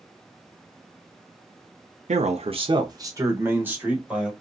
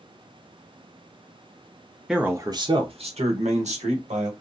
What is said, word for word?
Carol herself stirred Main Street by